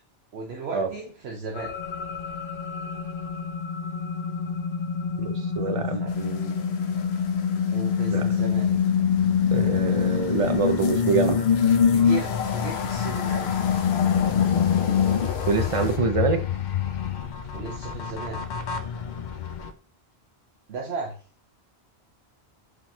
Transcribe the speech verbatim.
اه. ودلوقتي في الزمالك. نص ملعب. وفي لا. الزمالك. آه لا برضه مش مجمع. كبير كبير في السن. ولسه عندكم الزمالك. ولسه في الزمالك. ده سهل.